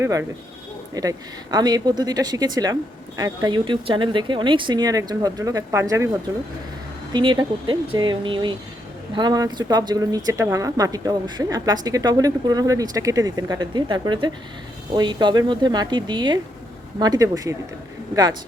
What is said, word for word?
পারবে। এটাই আমি এই পদ্ধতিটা শিখেছিলাম একটা ইউটিউব চ্যানেল দেখে, অনেক সিনিয়র একজন ভদ্রলোক, এক পাঞ্জাবি ভদ্রলোক, তিনি এটা করতেন যে উনি ওই ভাঙা ভাঙা কিছু টব, যেগুলো নিচেরটা ভাঙা, মাটির টব অবশ্যই, আর প্লাস্টিকের টব হলে একটু পুরোনো হলে নিচটা কেটে দিতেন কাটার দিয়ে, তারপরেতে ওই টবের মধ্যে মাটি দিয়ে মাটিতে বসিয়ে দিতেন গাছ,